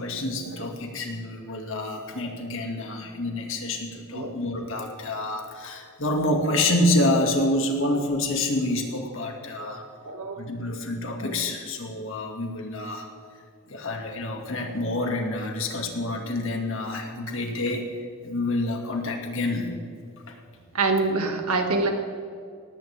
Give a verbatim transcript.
questions, topics, and we will uh, connect again uh, in the next session to talk more about uh, a lot of more questions. Uh, so it was a wonderful session. We spoke about uh, multiple different topics. So uh, we will, uh, uh, you know, connect more and uh, discuss more. Until then, uh, have a great day. We will uh, contact again. And I think